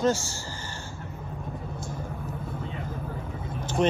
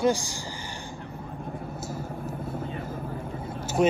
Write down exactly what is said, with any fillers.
This twenty